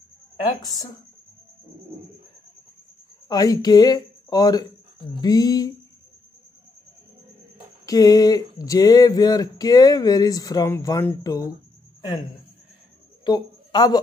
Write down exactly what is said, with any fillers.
X आई के और B के जे वेयर के varies from one two N. तो अब